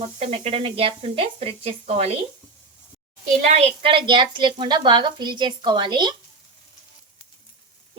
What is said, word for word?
మొత్తం ఎక్కడైనా గ్యాప్స్ ఉంటే స్ప్రెడ్ చేసుకోవాలి. ఇలా ఎక్కడ గ్యాప్స్ లేకుండా బాగా ఫిల్ చేసుకోవాలి.